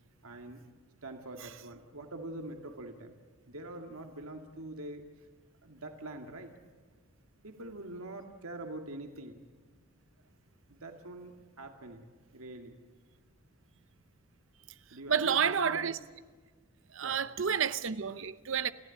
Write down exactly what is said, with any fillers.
and stand for that one. What about the metropolitan? They are not belongs to the that land, right? People will not care about anything. That's one happening really. Do you But agree law with and this order point? is Yeah. uh, to an extent only. To an extent.